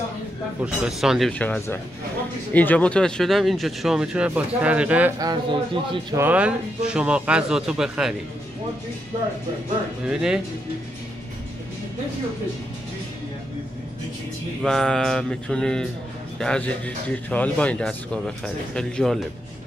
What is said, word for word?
فروشگاه ساندویچ غذا. اینجا متوجه شدم اینجا شما میتونید با طریق ارز دیجیتال شما غذاتو بخرید. ببینید و میتونید از دیجیتال با این دستگاه بخرید. خیلی جالب.